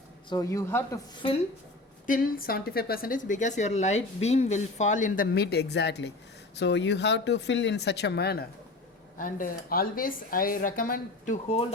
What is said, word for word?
So you have to fill till seventy-five percent because your light beam will fall in the mid exactly. So you have to fill in such a manner. And uh, always I recommend to hold